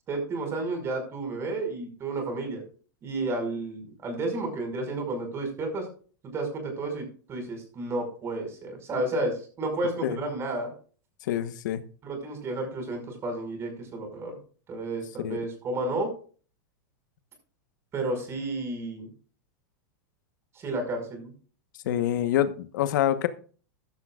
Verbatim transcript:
Séptimos años ya tuve un bebé y tuve una familia. Y al, al décimo, que vendría siendo cuando tú despiertas, tú te das cuenta de todo eso y tú dices, no puede ser, ¿sabes? ¿Sabes? No puedes Sí, controlar nada. sí, sí, sí. Solo tienes que dejar que los eventos pasen y diría que eso es lo peor. Tal vez, tal Sí. vez coma no, pero sí, sí la cárcel. Sí, yo, o sea, cre-